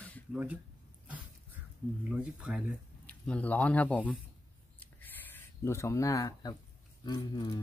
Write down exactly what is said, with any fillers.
ร้อนจิ๊บร้อนจิ๊บไข่เลยมันร้อนครับผมดูชมหน้าครับอืม